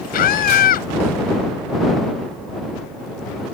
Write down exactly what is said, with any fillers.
(no speech)